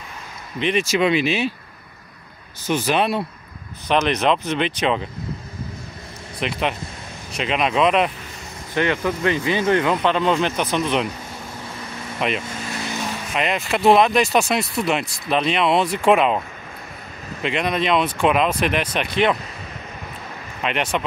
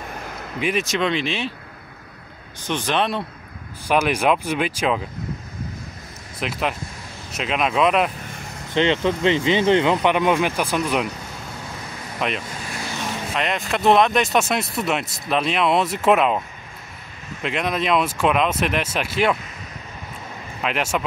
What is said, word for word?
Biritiba Mirim, Suzano, Salesópolis e Betioga. Você que está chegando agora, seja todo bem-vindo e vamos para a movimentação dos ônibus. Aí, ó. Aí fica do lado da estação Estudantes, da linha onze Coral. Pegando a linha onze Coral, você desce aqui, ó. Aí dessa